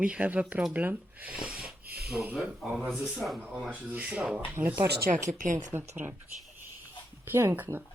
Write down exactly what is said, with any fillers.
We have a problem. Problem? A ona zesrana, ona się zesrała. Ale patrzcie, jakie piękne torebki. Piękne.